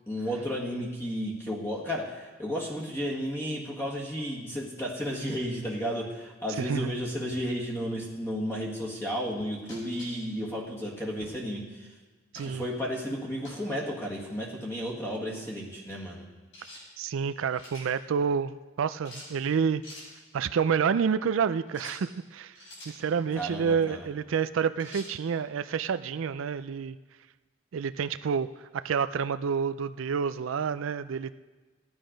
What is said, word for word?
Um outro anime que, que eu gosto. Cara, eu gosto muito de anime por causa de, de das cenas de rage, tá ligado? Às vezes eu vejo as cenas de rage no, no, numa rede social, no YouTube, e eu falo, putz, eu quero ver esse anime. Sim. Foi parecido comigo Fullmetal, cara. E Fullmetal também é outra obra excelente, né, mano? Sim, cara, Fullmetal. Nossa, ele. Acho que é o melhor anime que eu já vi, cara. Sinceramente, Caramba, ele, é, ele tem a história perfeitinha, é fechadinho, né? Ele. Ele tem, tipo, aquela trama do, do Deus lá, né? Dele